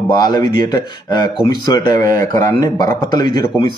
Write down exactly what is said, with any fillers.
බාල විදියට කොමිස් වලට කරන්නේ බරපතල විදියට කොමිස්